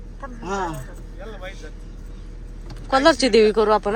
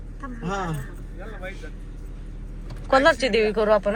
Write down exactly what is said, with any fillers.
कलरची देवी करू आपण.